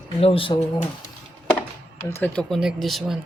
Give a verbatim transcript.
Hello, so I'll try to connect this one.